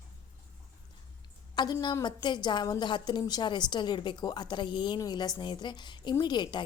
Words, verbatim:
ಅದನ್ನು ಮತ್ತೆ ಜಾ ಒಂದು ಹತ್ತು ನಿಮಿಷ ರೆಸ್ಟಲ್ಲಿ ಇಡಬೇಕು ಆ ಥರ ಏನೂ ಇಲ್ಲ ಸ್ನೇಹಿತರೆ. ಇಮಿಡಿಯೇಟಾಗಿ